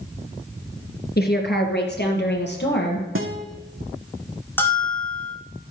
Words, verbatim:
If your car breaks down during a storm,